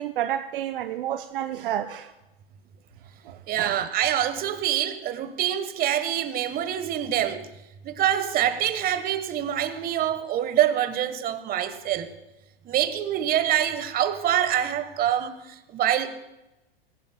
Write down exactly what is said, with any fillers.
productive and emotional health. Yeah, I also feel routines carry memories in them because certain habits remind me of older versions of myself, making me realize how far I have come while